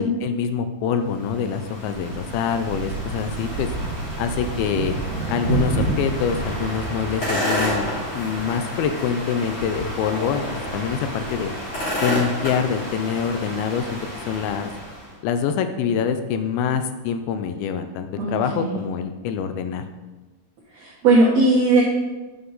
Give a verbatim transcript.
el mismo polvo, ¿no? De las hojas de los árboles, cosas así, pues hace que algunos objetos, algunos muebles se llenen más frecuentemente de polvo. Entonces, también esa parte de, de limpiar, de tener ordenado, siento que son las, las dos actividades que más tiempo me llevan, tanto el trabajo Okey. como el, el ordenar. Bueno, y de